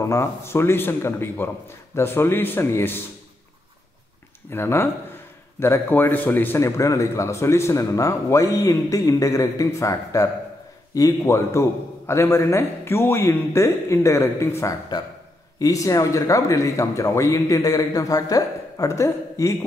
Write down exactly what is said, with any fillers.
Solution கண்டுபிடிக்க போகிறோம். The solution is என்னென்னா த ரெக்வயர்டு சொல்யூஷன் எப்படி வேணும் எழுதிக்கலாம். அந்த சொல்யூஷன் என்னென்னா Y into integrating factor equal to அதே மாதிரி என்ன கியூ இன்ட்டு இன்டகிரேட்டிங் ஃபேக்டர் ஈஸியாக வச்சிருக்கா அப்படி எழுதி காமிச்சிடும். ஒய் இன்ட்டு இன்டகிரேட்டிங் ஃபேக்டர் அடுத்து ஈக்குவல்